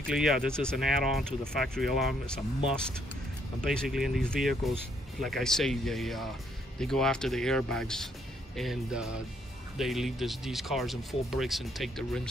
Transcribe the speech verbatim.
Yeah, this is an add-on to the factory alarm. It's a must. And basically in these vehicles, like I say, they uh, they go after the airbags, and uh, they leave this, these cars in full brakes and take the rims